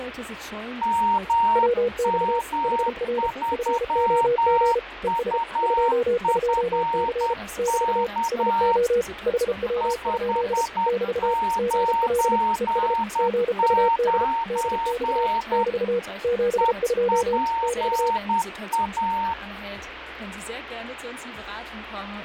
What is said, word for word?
sollte sich scheuen, diesen neutralen Raum zu nutzen und mit einem Profi zu sprechen, sagt Pat. Denn für alle Paare, die sich trennen, gilt, es ist ähm, ganz normal, dass die Situation herausfordernd ist und genau dafür sind solche kostenlosen Beratungsangebote da. Es gibt viele Eltern, die in solch einer Situation sind, selbst wenn die Situation schon länger anhält. Können Sie sehr gerne zu uns in die Beratung kommen